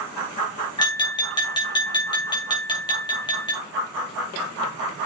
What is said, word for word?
(no speech)